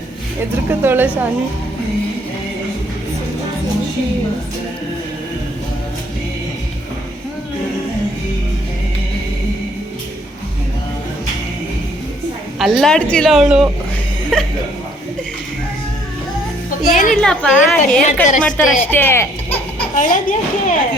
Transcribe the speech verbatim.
ಎದುರ್ಕದೊಳೆ ಶಾನಿ ಅಲ್ಲಾಡ್ತಿಲ್ಲ ಅವಳು. ಏನಿಲ್ಲಪ್ಪ, hair cut ಮಾಡ್ತಾರಷ್ಟೇ.